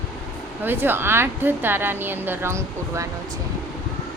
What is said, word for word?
હવે જો આઠ તારાની અંદર રંગ પૂરવાનો છે.